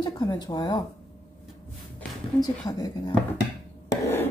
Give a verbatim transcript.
편식하면 좋아요. 편식하게 그냥